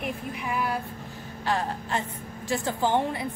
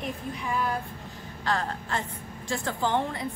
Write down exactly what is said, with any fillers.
If you have uh, a, just a phone and